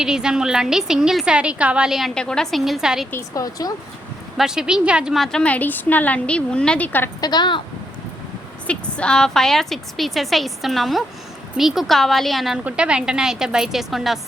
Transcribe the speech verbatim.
Reasonable అండి. Single sari కావాలి అంటే కూడా సింగిల్ శారీ తీసుకోవచ్చు. బట్ షిప్పింగ్ ఛార్జ్ మాత్రం అడిషనల్ అండి. ఉన్నది కరెక్ట్గా సిక్స్ ఫైవ్ ఆర్ సిక్స్ పీసెసే ఇస్తున్నాము. మీకు కావాలి అని అనుకుంటే వెంటనే అయితే బై చేసుకోండి.